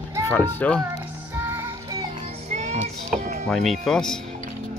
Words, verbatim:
Frère et sœur. My meatballs.